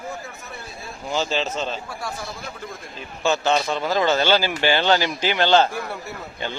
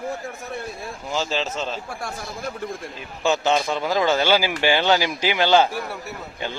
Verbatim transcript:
ಮೂವತ್ತೆರಡು ಸಾವಿರ ಇಪ್ಪತ್ತಾರು ಸಾವಿರ ಬಂದ್ರೆ ಬಿಟ್ಟು ಬಿಡ್ತೇನೆ. ಇಪ್ಪತ್ತಾರು ಸಾವಿರ ಬಂದ್ರೆ ಬಿಡೋದು ಎಲ್ಲ ನಿಮ್ಮ ಎಲ್ಲ ನಿಮ್ಮ ಟೀಮ್ ಎಲ್ಲ ಎಲ್ಲ